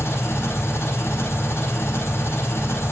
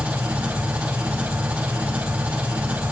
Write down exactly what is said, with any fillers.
(no speech)